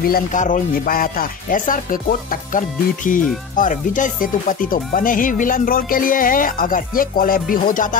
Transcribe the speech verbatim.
Villain का role निभाया था, एस आर के को टक्कर दी थी। और विजय सेतुपति तो बने ही विलन रोल के लिए है, अगर ये कोलैब भी हो जाता